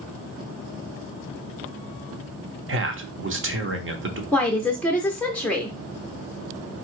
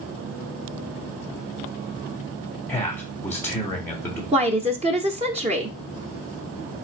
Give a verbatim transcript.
Pat was tearing at the door. Why, it is as good as a century.